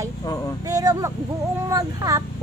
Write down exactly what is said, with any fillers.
Oo. Pero buong maghapon.